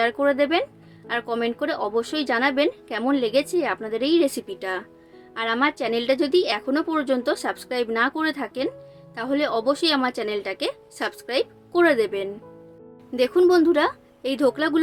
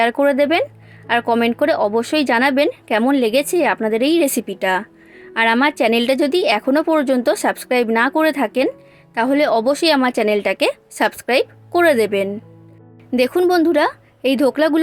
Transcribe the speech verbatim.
Share করে দেবেন আর comment করে অবশ্যই জানাবেন কেমন লেগেছে আপনাদের এই রেসিপিটা। আর আমার চ্যানেলটা যদি এখনও পর্যন্ত সাবস্ক্রাইব না করে থাকেন তাহলে অবশ্যই আমার চ্যানেলটাকে সাবস্ক্রাইব করে দেবেন। দেখুন বন্ধুরা, এই ধোকলাগুলো